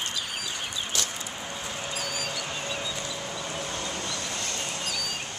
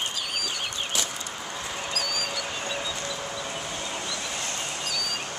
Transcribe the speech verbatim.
(no speech)